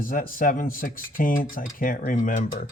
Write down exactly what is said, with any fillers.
Is that seven sixteenths? I can't remember.